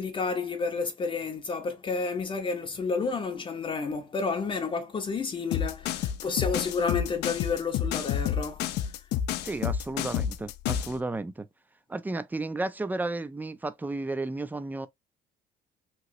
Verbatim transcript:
li carichi per l'esperienza, perché mi sa che sulla Luna non ci andremo, però almeno qualcosa di simile possiamo sicuramente già viverlo sulla Terra. Sì, assolutamente, assolutamente. Martina, ti ringrazio per avermi fatto vivere il mio sogno